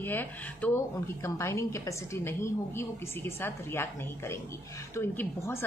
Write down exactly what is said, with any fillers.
है तो उनकी कंबाइनिंग कैपेसिटी नहीं होगी, वो किसी के साथ रिएक्ट नहीं करेंगी। तो इनकी बहुत